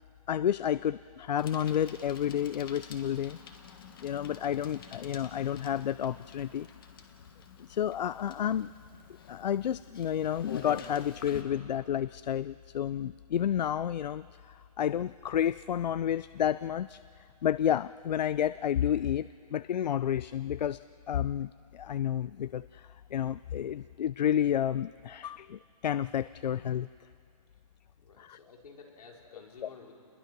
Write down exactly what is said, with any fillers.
I wish I could have non-veg every day, every single day, you know, but I don't, you know, I don't have that opportunity. So I, I, I'm, I just, you know, you know, got habituated with that lifestyle. So um, even now, you know, I don't crave for non-veg that much, but yeah, when I get, I do eat, but in moderation because um, I know because you know it, it really um, can affect your health.